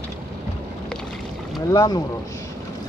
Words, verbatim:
Μελάνουρος.